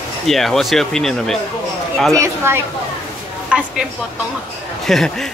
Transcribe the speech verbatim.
Yeah, what's your opinion of it? It tastes like ice cream potong.